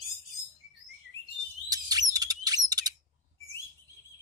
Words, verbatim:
(no speech)